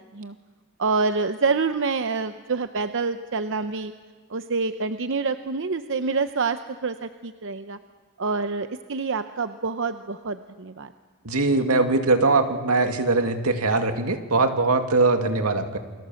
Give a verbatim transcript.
करती हूँ। और ज़रूर मैं अ, जो है पैदल चलना भी उसे कंटिन्यू रखूँगी, जिससे मेरा स्वास्थ्य थोड़ा-सा ठीक रहेगा। और इसके लिए आपका बहुत-बहुत धन्यवाद। जी, मैं उम्मीद करता हूँ आप अपना इसी तरह नित्य ख़्याल रखेंगे। बहुत-बहुत धन्यवाद आपका।